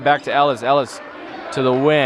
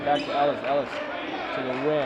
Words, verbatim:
Back to Ellis. Ellis to the wing.